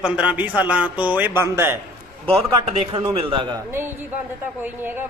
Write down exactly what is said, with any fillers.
पंद्रह बीस साल तो ये बंद है, बहुत घट देखने को मिलता है। नहीं जी बंद तो कोई नहीं है।